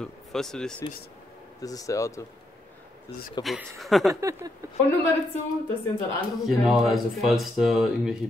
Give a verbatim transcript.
Falls du das siehst, das ist der Auto. Das ist kaputt. Und Nummer dazu, dass ihr uns dann anrufen könnt. Genau, also falls da irgendwelche